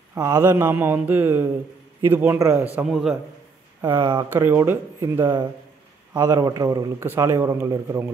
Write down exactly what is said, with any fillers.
அதை நாம் வந்து இது போன்ற சமூக அக்கறையோடு இந்த ஆதரவற்றவர்களுக்கு, சாலை ஓரங்களில் இருக்கிறவங்களுக்கு